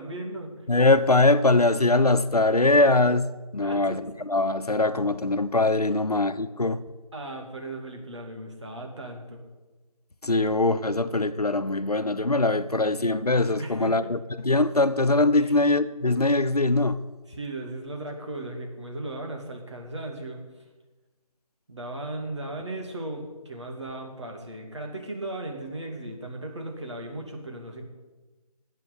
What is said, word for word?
Epa, epa, le hacía las tareas. No, esa calabaza era como tener un padrino mágico. Ah, pero esa película me gustaba tanto. Sí, uh, esa película era muy buena. Yo me la vi por ahí cien veces. Como la repetían tanto, esa era en Disney, Disney X D, ¿no? Sí, esa es la otra cosa, que como eso lo daban hasta el cansancio. Daban, daban eso, ¿qué más daban, parce? Karate Kid lo daban en Disney X D. También recuerdo que la vi mucho, pero no sé.